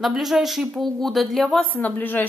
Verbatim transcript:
на ближайшие полгода для вас и на ближайшие